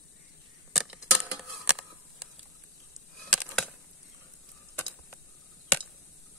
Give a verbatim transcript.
(no speech)